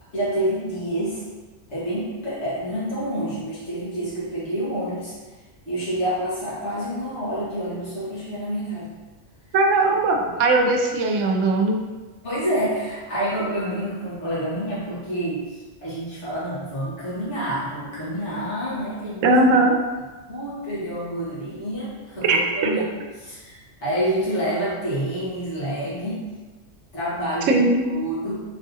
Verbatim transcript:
Já teve dias, é bem, é, não é tão longe, mas teve dias que eu peguei o ônibus e eu cheguei a passar quase uma hora de ônibus só pra chegar na minha casa. Caramba! Aí eu desci aí andando. Pois é, aí eu, eu brinco com uma colega minha porque a gente fala, não, vamos caminhar, vamos caminhar, né? Tem que Aham. uh, perder uma gordurinha, vamos caminhar. Aí a gente leva tênis, leve, trabalho, Sim. tudo.